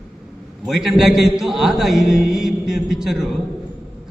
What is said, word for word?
White and ಬ್ಲ್ಯಾಕೇ ಇತ್ತು. ಆಗ ಈ ಈ ಪಿಕ್ಚರು